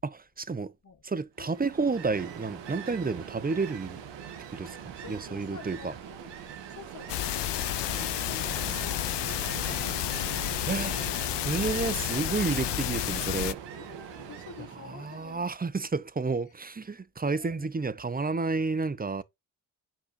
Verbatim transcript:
あ、しかも、それ食べ放題、なん、何回でも食べれるってことですか？よそいるというか。そうそうそうそう。えー、すごい魅力的ですね、それ。そうですね。ああ、ちょっともう、海鮮好きにはたまらない、なんか、